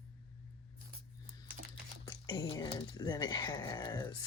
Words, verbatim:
And then it has